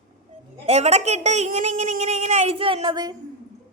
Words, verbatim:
എവിടെ കിട്ടും ഇങ്ങനെ ഇങ്ങനെ ഇങ്ങനെ ഇങ്ങനെ അഴിച്ചു വന്നത്?